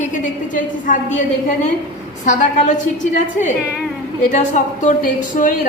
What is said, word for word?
কে দেখতে চাইছিস হাত দিয়ে দেখে নে। সাদা কালো ছিটছিট আছে, এটা শক্ত টেকসই।